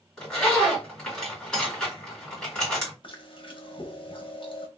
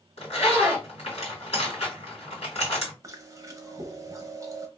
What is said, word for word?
(no speech)